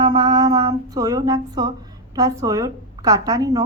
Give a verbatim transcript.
ma'am, ma'am, soyo, nak, so, plus soyo, কাটানি, no,